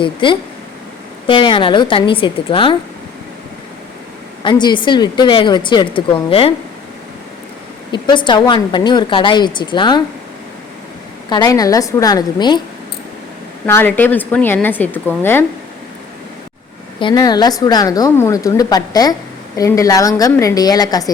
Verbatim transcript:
சேர்த்து தேவையான அளவு தண்ணி சேர்த்துக்கலாம். அஞ்சு விசில் விட்டு வேக வச்சு எடுத்துக்கோங்க. இப்போ ஸ்டவ் ஆன் பண்ணி ஒரு கடாய் வச்சுக்கலாம். கடாய் நல்லா சூடானதுமே நாலு டேபிள் ஸ்பூன் எண்ணெய் சேர்த்துக்கோங்க. எண்ணெய் நல்லா சூடானதும் மூணு துண்டு பட்டை, ரெண்டு லவங்கம், ரெண்டு ஏலக்காய்